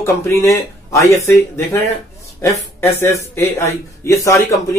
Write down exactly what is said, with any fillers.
company ने I S A देख रहे हैं, एफ एस एस ए आई, ये सारी कंपनी